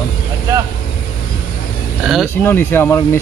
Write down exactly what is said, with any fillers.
আচ্ছা মেশিনও নিছে আমার